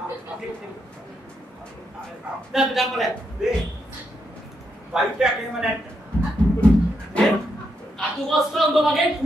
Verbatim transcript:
දැන් දැන් මේ වයිට් එකේම නැත්නම් අතු වස්ත්‍රම් ගමනේ